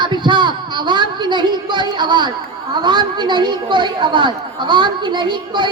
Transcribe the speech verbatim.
अभिशाप, आवाम की नहीं कोई आवाज, आवाम की नहीं कोई आवाज, आवाम की नहीं कोई